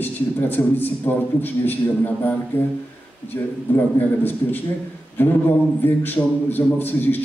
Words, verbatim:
Pracownicy portu przynieśli ją na barkę, gdzie była w miarę bezpiecznie. Drugą, większą zomowcy